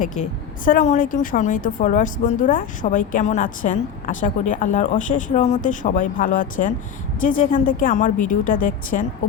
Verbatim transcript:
থেকে। আসসালামু আলাইকুম সম্মানিত ফলোয়ার্স বন্ধুরা, সবাই কেমন আছেন? আশা করি আল্লাহর অশেষ রহমতে সবাই ভালো আছেন। যে যেখান থেকে আমার ভিডিওটা দেখছেন